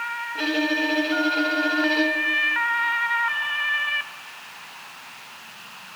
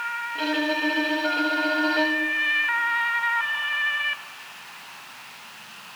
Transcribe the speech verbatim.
(no speech)